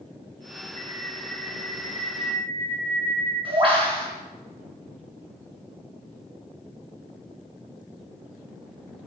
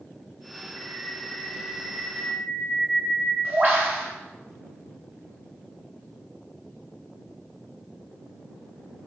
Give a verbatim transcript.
(no speech)